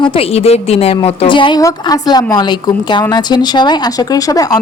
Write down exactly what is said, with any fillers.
হতো ঈদের দিনের মতো। যাই হোক, আসসালামু আলাইকুম, কেমন আছেন সবাই? আশা করি সবাই